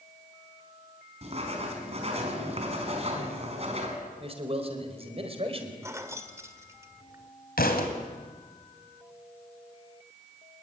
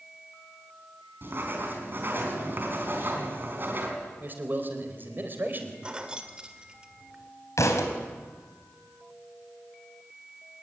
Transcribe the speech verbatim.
Mister Wilson and his administration.